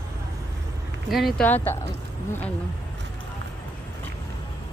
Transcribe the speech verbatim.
Ganito ata, ano,